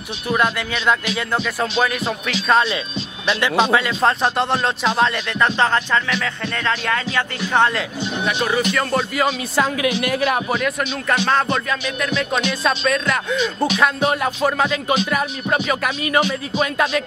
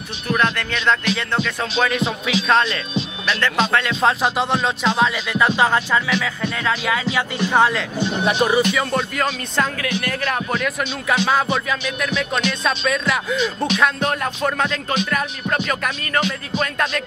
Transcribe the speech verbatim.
Estructuras de mierda creyendo que son buenos y son fiscales. Venden papeles falsos a todos los chavales. De tanto agacharme me generaría hernias discales. La corrupción volvió mi sangre negra. Por eso nunca más volví a meterme con esa perra. Buscando la forma de encontrar mi propio camino, me di cuenta de